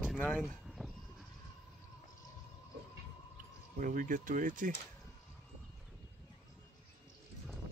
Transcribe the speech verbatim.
eighty-nine. Will we get to eighty?